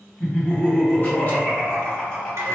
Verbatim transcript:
(no speech)